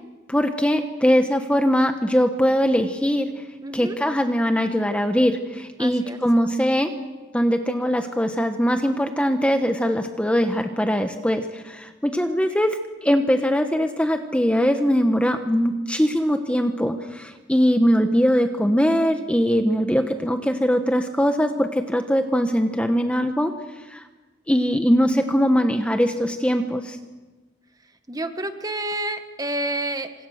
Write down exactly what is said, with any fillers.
porque de esa forma yo puedo elegir qué Ujú. cajas me van a ayudar a abrir. Así Y es. como sé dónde tengo las cosas más importantes, esas las puedo dejar para después. Muchas veces empezar a hacer estas actividades me demora muchísimo tiempo y me olvido de comer y me olvido que tengo que hacer otras cosas porque trato de concentrarme en algo y, y no sé cómo manejar estos tiempos. Yo creo que, eh